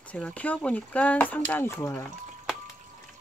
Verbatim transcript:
제가 키워보니까 상당히 좋아요.